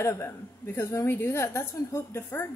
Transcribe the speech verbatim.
of him, because when we do that, that's when hope deferred